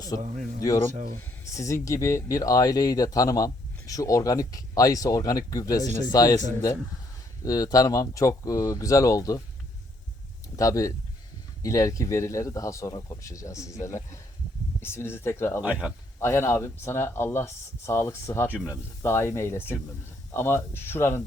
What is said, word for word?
Amin, diyorum. Sizin gibi bir aileyi de tanımam. Şu organik Aysa organik gübresinin Aysa sayesinde e, tanımam. Çok e, güzel oldu. Tabii ileriki verileri daha sonra konuşacağız sizlerle. İsminizi tekrar alayım. Ayhan. Ayhan abim, sana Allah sağlık, sıhhat daim eylesin. Cümlemize. Ama şuranın